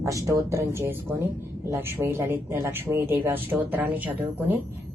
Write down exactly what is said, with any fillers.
అష్టోత్తరం చేసుకుని లక్ష్మీ లలిత లక్ష్మీదేవి అష్టోత్తరాన్ని చదువుకుని